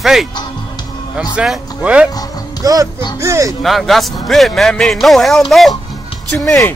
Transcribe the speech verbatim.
fake. You know what I'm saying? What? God forbid. Not God forbid, man. I mean, no, hell no. What you mean?